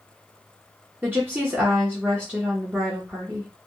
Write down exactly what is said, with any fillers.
The gypsy's eyes rested on the bridal party.